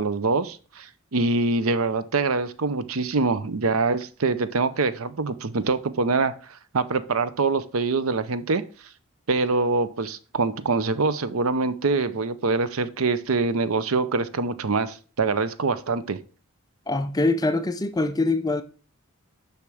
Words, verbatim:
los dos. Y de verdad te agradezco muchísimo. Ya este te tengo que dejar porque pues me tengo que poner a, a preparar todos los pedidos de la gente. Pero pues con tu consejo seguramente voy a poder hacer que este negocio crezca mucho más. Te agradezco bastante. Ok, claro que sí, cualquier igual